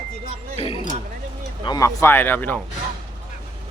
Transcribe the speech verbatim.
น้องหมักไฟแล้วพี่น้อง